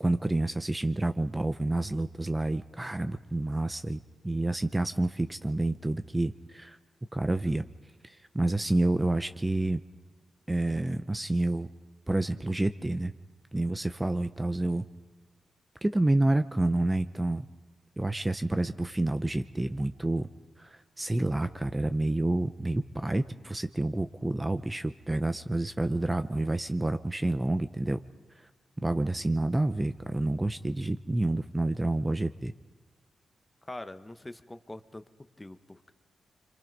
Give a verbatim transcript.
quando criança assistindo Dragon Ball, vendo as lutas lá e caramba, que massa. E, e assim, tem as fanfics também, tudo que o cara via. Mas assim, eu, eu acho que, é, assim, eu, por exemplo, o G T, né? Que nem você falou e tal, eu... Porque também não era canon, né? Então, eu achei assim, por exemplo, o final do G T muito... Sei lá, cara, era meio, meio pai. Tipo, você tem o Goku lá, o bicho pega as, as esferas do dragão e vai-se embora com o Shenlong, entendeu? Um bagulho assim, nada a ver, cara. Eu não gostei de jeito nenhum do final de Dragon Ball G T. Cara, não sei se concordo tanto contigo, porque